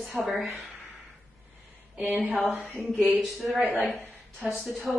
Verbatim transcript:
Just hover. Inhale, engage through the right leg. Touch the toes.